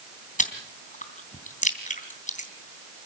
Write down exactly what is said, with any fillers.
(no speech)